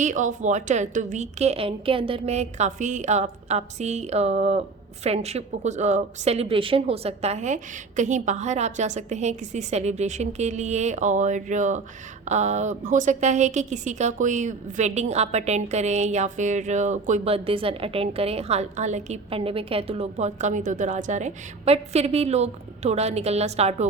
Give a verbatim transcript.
Of water, तो week के and के अंदर में काफ़ी आपसी फ्रेंडशिप सेलिब्रेशन हो सकता है। कहीं बाहर आप जा सकते हैं किसी सेलिब्रेशन के लिए, और आ, हो सकता है कि किसी का कोई वेडिंग आप अटेंड करें या फिर कोई बर्थडेज अटेंड करें। हाल हालांकि पेंडेमिक है तो लोग बहुत कम इधर उधर आ जा रहे हैं, बट फिर भी लोग थोड़ा निकलना स्टार्ट हो